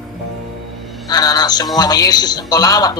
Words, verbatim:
Anak-anak semua, Yesus engkau lawat